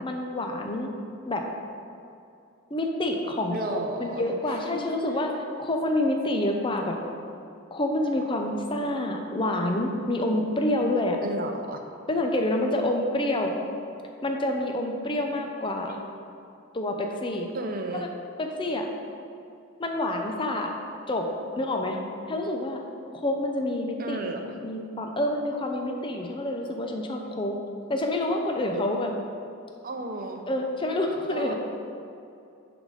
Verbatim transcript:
มันหวานแบบมิติของโค้กมันเยอะกว่าใช่ฉันรู้สึกว่าโค้กมันมีมิติเยอะกว่าแบบโค้กมันจะมีความซ่าหวานมีอมเปรี้ยวด้วยอ่ะเออเหรอเป็นสังเกตดูนะมันจะอมเปรี้ยวมันจะมีอมเปรี้ยวมากกว่าตัวเป๊ปซี่อืเพราะมเป๊ปซี่อ่ะมันหวานซ่าจบนึกออกไหมถ้ารู้สึกว่าโค้กมันจะมีมิอืติมมีความเออมันมีความมีมิติฉันก็เลยรู้สึกว่าฉันชอบโค้กแต่ฉันไม่รู้ว่าคนอื่นเขาแบบอ๋อเออฉันไม่รู้ว่าคนก็ อื่น